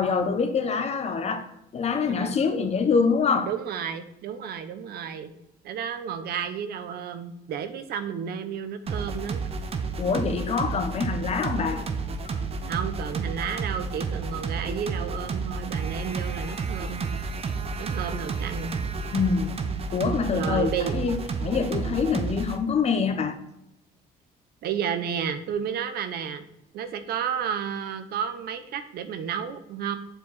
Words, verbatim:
Rồi tôi biết cái lá đó rồi đó, cái lá nó nhỏ xíu nhìn dễ thương đúng không? Đúng rồi, đúng rồi, đúng rồi. Đó, đó ngò gai với rau ôm, để phía sau mình nêm vô nó thơm đó. Ủa vậy có cần phải hành lá không bà? Không cần hành lá đâu, chỉ cần ngò gai với rau ôm thôi, bà nêm vô là nó thơm, nó thơm nồi canh. Ừ. Ủa mà từ từ bị nãy giờ tôi thấy hình như không có me á bà. Bây giờ nè, tôi mới nói bà nè, nó sẽ có có mấy cách để mình nấu không?